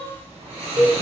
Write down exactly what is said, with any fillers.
(no speech)